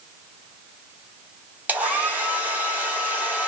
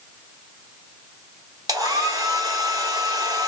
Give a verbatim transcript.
(no speech)